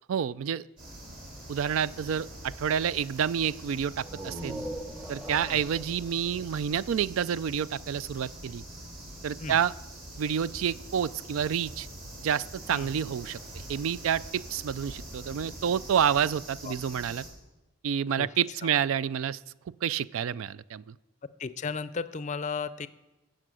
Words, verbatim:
हो, म्हणजे उदाहरणार्थ जर आठवड्याला एकदा मी एक व्हिडिओ टाकत असेन, तर त्याऐवजी मी महिन्यातून एकदा जर व्हिडिओ टाकायला सुरुवात केली, तर हं. त्या व्हिडिओची एक पोच किंवा रीच जास्त चांगली होऊ शकते. हे मी त्या टिप्समधून शिकलो. त्यामुळे तो, तो आवाज होता तुम्ही जो म्हणालात, की मला खूप टिप्स छान. मिळाल्या आणि मला स खूप काही शिकायला मिळालं त्यामुळं. मग त्याच्यानंतर तुम्हाला ते